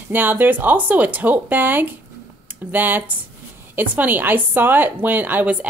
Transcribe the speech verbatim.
Now, there's also a tote bag that, it's funny, I saw it when I was